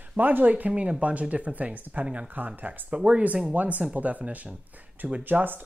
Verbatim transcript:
Modulate can mean a bunch of different things depending on context, but we're using one simple definition: to adjust